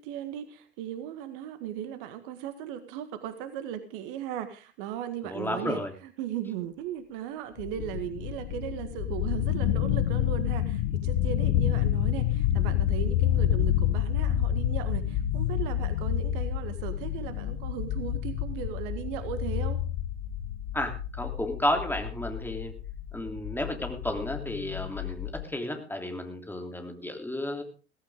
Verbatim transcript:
tiên đi, thì đúng á bạn đó, mình thấy là bạn cũng quan sát rất là tốt và quan sát rất là kỹ ha. Đó, như bạn Khó lắm nói này, rồi. đó, thế nên là mình nghĩ là cái đây là sự cố gắng rất là nỗ lực đó luôn ha. Thì trước tiên ấy, như bạn nói này, là bạn có thấy những cái người đồng nghiệp của bạn á, họ đi nhậu này, không biết là bạn có những cái, gọi là, sở thích hay là bạn cũng có hứng thú với cái công việc, gọi là, đi nhậu như thế không? À, có cũng có chứ bạn. Mình thì, ừm, nếu mà trong tuần á thì, ờ, mình ít khi lắm, tại vì mình thường là mình giữ